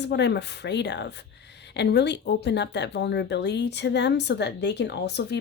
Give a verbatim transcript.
is what I'm afraid of, and really open up that vulnerability to them so that they can also be